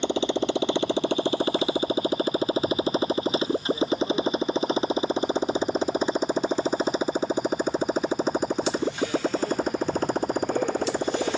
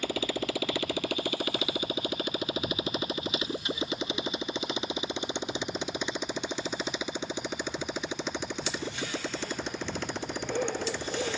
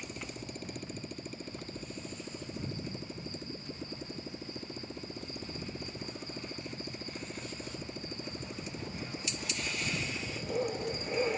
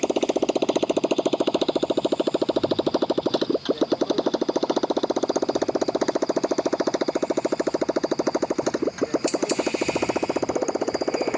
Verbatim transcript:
(no speech)